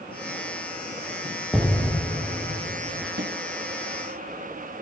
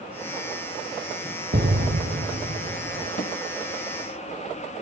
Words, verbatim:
(no speech)